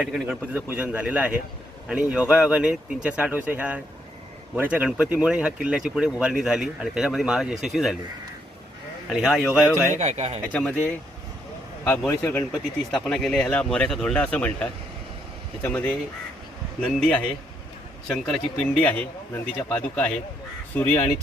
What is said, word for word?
या ठिकाणी गणपतीचं पूजन झालेलं आहे आणि योगायोगाने तीनशे साठ वर्ष ह्या मोऱ्याच्या गणपतीमुळे ह्या किल्ल्याची पुढे उभारणी झाली आणि त्याच्यामध्ये महाराज यशस्वी झाले आणि हा योगायोग आहे. काय काय याच्यामध्ये हा मोरेश्वर गणपतीची स्थापना केली, ह्याला मोऱ्याचा धोंडा असं म्हणतात. त्याच्यामध्ये नंदी आहे, शंकराची पिंडी आहे, नंदीच्या पादुका आहेत, सूर्य आणि